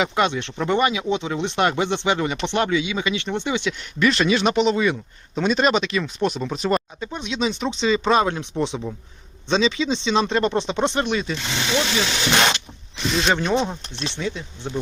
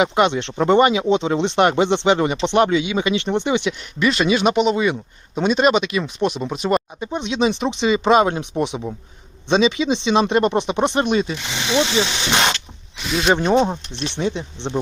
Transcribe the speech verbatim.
Вказує, що пробивання отворів в листах без засвердлювання послаблює її механічні властивості більше, ніж наполовину. Тому не треба таким способом працювати. А тепер, згідно інструкції, правильним способом. За необхідності нам треба просто просверлити отвір і вже в нього здійснити забивання.